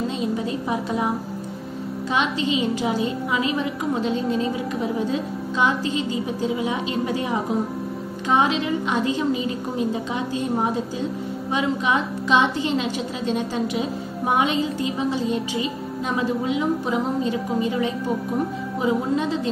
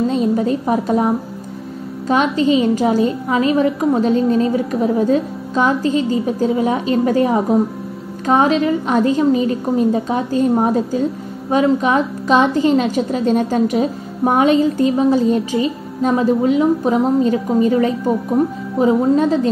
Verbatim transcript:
என்ன என்பதை பார்க்கலாம். கார்த்திகை என்றாலே அனைவருக்கும் முதலில் நினைவிற்கு வருவது கார்த்திகை தீப திருவிழா என்பதே ஆகும். காரிருள் அதிகம் நீடிக்கும் இந்த கார்த்திகை மாதத்தில் வரும் கார்த்திகை நட்சத்திர தினத்தன்று மாலையில் தீபங்கள் ஏற்றி நமது உள்ளும் புறமும் இருக்கும் இருளை போக்கும் ஒரு உன்னத